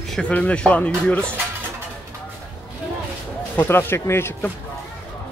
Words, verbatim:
Şoförümle şu an yürüyoruz. Fotoğraf çekmeye çıktım.